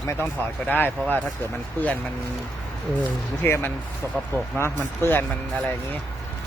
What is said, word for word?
ไม่ต้องถอดก็ได้เพราะว่าถ้าเกิดมันเปื้อนมันบางทีมันสกปรกเนาะมันเปื้อนมันอะไรอย่างนี้